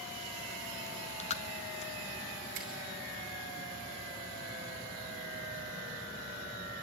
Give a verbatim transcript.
(no speech)